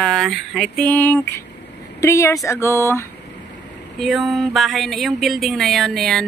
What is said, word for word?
Uh, I think three years ago, yung bahay na, yung building na yun, na yan,